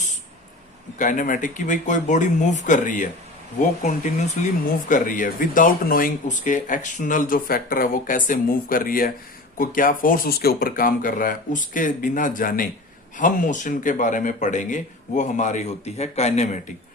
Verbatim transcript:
Kinematic की भाई कोई बॉडी मूव कर रही है, वो कंटिन्यूसली मूव कर रही है विदाउट नोइंग उसके एक्सटर्नल जो फैक्टर है वो कैसे मूव कर रही है, को क्या फोर्स उसके ऊपर काम कर रहा है, उसके बिना जाने हम मोशन के बारे में पढ़ेंगे, वो हमारी होती है काइनेमेटिक।